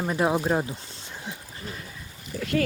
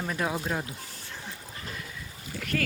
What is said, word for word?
Idziemy do ogrodu.